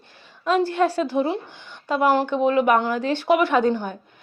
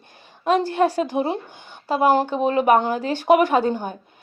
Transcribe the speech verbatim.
আমি বলছি, "হ্যাঁ স্যার ধরুন।" তারপর আমাকে বলল, "বাংলাদেশ কবে স্বাধীন হয়?"